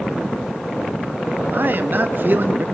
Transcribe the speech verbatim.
I am not feeling